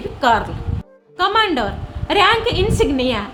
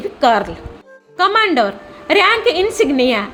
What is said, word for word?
Carl. Commander, rank insignia.